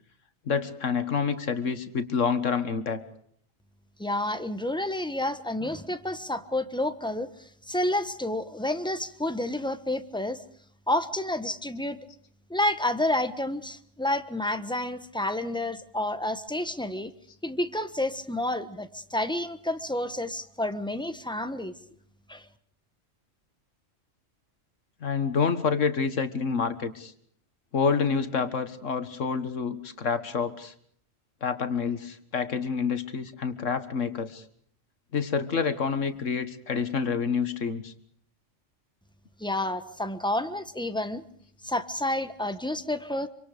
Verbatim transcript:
That's an economic service with long term impact. Yeah, in rural areas, a newspapers support local sellers too. Vendors who deliver papers often are distribute like other items like magazines, calendars, or a stationery. It becomes a small but steady income sources for many families. And don't forget recycling markets. Old newspapers are sold to scrap shops, paper mills, packaging industries, and craft makers. This circular economy creates additional revenue streams. Yeah, some governments even subside a newspaper